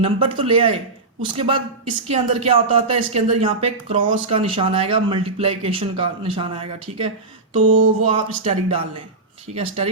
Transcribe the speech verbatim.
Number तो ले आए, उसके बाद इसके अंदर क्या होता होता है, इसके अंदर यहाँ पे क्रॉस का निशान आएगा, मल्टीप्लिकेशन का निशान आएगा, ठीक है। तो वो आप स्टेरिक डाल लें, ठीक है। स्टेरिक